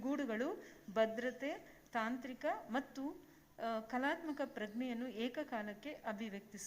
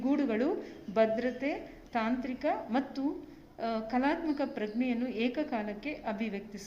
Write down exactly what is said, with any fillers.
ಗೂಡುಗಳು ಭದ್ರತೆ, ತಾಂತ್ರಿಕ ಮತ್ತು ಕಲಾತ್ಮಕ ಪ್ರಜ್ಞೆಯನ್ನು ಏಕಕಾಲಕ್ಕೆ ಅಭಿವ್ಯಕ್ತಿಸುತ್ತವೆ.